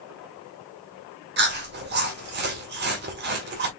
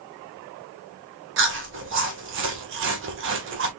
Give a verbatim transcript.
(no speech)